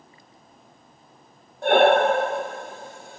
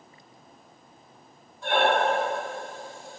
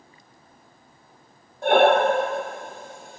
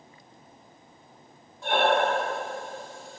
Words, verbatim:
(no speech)